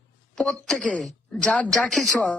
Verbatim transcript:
প্রত্যেকে যার যা কিছু